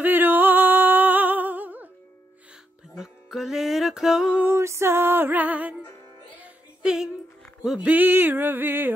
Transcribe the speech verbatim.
it all, but look a little closer and things will be revealed.